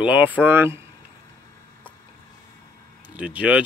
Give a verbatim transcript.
law firm, the judge